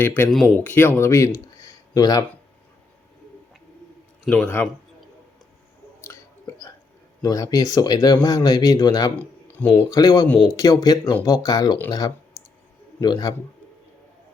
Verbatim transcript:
เป็นหมูเคี่ยวนะพี่ดูครับดูครับดูครับพี่สวยเดิมมากเลยพี่ดูนะครับหมูเขาเรียกว่าหมูเคี่ยวเพชรหลวงพ่อกาหลงนะครับดูนะครับ